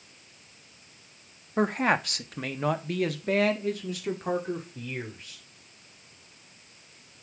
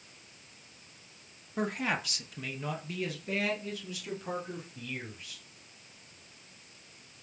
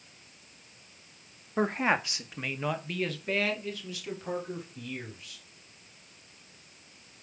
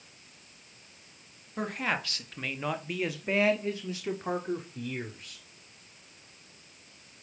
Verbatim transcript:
Perhaps it may not be as bad as mister Parker fears.